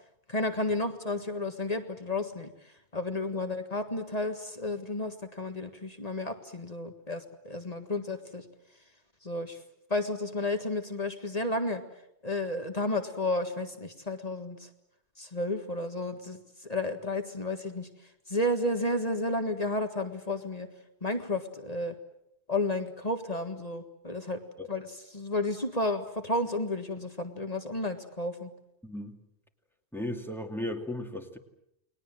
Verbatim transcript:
Keiner kann dir noch zwanzig Euro aus deinem Geldbeutel rausnehmen. Aber wenn du irgendwann deine Kartendetails äh, drin hast, dann kann man dir natürlich immer mehr abziehen, so erst erstmal grundsätzlich. So, ich weiß auch, dass meine Eltern mir zum Beispiel sehr lange, äh, damals vor, ich weiß nicht, zweitausendzwölf oder so, dreizehn, weiß ich nicht, sehr, sehr, sehr, sehr, sehr lange gehadert haben, bevor sie mir Minecraft äh, online gekauft haben, so, weil das halt, weil das, weil die super vertrauensunwürdig und so fanden, irgendwas online zu kaufen. Mhm. Nee, es ist auch mega komisch, was die